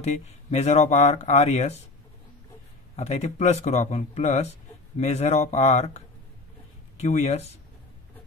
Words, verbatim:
measure of arc R S, आता इथे plus करू आपण, plus measure of arc Q S